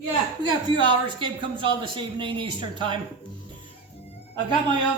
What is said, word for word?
Yeah, we got a few hours. Game comes on this evening, Eastern time. I've got my